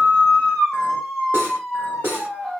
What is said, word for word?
(no speech)